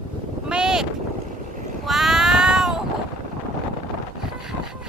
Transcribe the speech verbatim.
เมฆว้าว